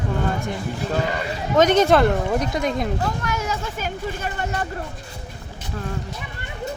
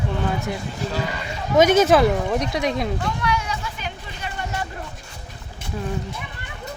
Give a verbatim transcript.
মাছের ওইদিকে চলো, ওদিকটা দেখে নিতে। হুম